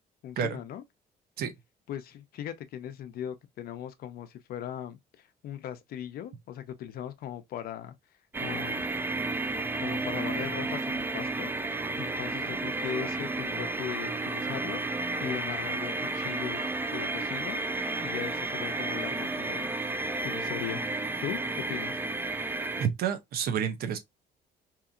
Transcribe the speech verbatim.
un clima, Claro, ¿no? sí. Pues fí- fíjate que en ese sentido que tenemos como si fuera un rastrillo, o sea, que utilizamos como para, am, como para barrer hojas en el pasto. Entonces yo creo que ese tendría que utilizarlo y amarrarlo al cuchillo de cocina y ya ese sería como el arma que que utilizaría. ¿Tú qué opinas? Está súper interesante.